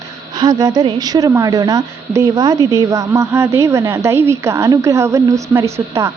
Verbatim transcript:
ಹಾಗಾದರೆ ಶುರು ಮಾಡೋಣ. ದೇವಾದಿದೇವ ಮಹಾದೇವನ ದೈವಿಕ ಅನುಗ್ರಹವನ್ನು ಸ್ಮರಿಸುತ್ತಾ